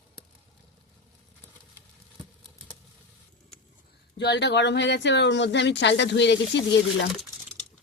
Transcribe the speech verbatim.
জলটা গরম হয়ে গেছে, এবার ওর মধ্যে আমি চালটা ধুয়ে রেখেছি দিয়ে দিলাম।